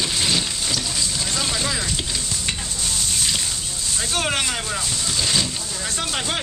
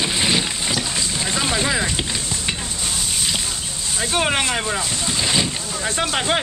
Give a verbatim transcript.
来三百块来，来够人来不啦？来三百块。